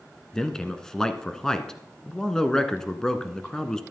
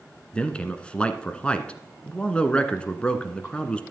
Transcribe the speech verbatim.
Then came a flight for height, and while no records were broken, the crowd was